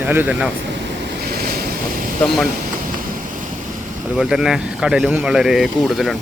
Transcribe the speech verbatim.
ഞാനും തന്നെ അവസ്ഥ മൊത്തം മണ്ണ്. അതുപോലെ തന്നെ കടലും വളരെ കൂടുതലാണ്.